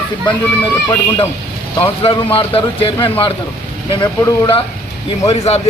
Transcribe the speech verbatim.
సిబ్బందులు మేము ఎప్పటికుంటాం. కౌన్సిలర్లు మారుతారు, చైర్మన్ మారుతారు. మేము ఎప్పుడు కూడా ఈ మోరీ సాబ్